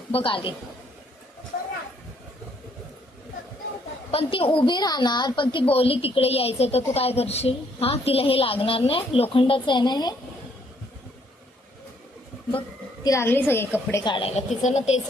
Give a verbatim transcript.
बघ आली. पण ती उभी राहणार, पण ती बोली तिकडे यायचं तर तू काय करशील? हा, तिला हे लागणार नाही, लोखंडाचं आहे ना हे. बघ ती लागली सगळे कपडे काढायला, तिचं ना तेच